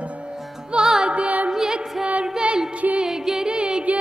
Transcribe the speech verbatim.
Vadem yeter belki geri gel.